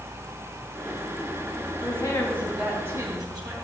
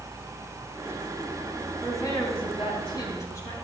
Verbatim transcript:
Her hair was in bad taste, right?